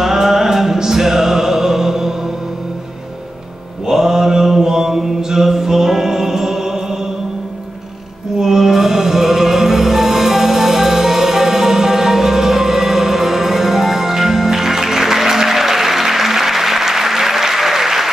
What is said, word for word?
What a wonderful world.